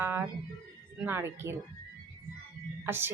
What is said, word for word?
আর নারকেল আর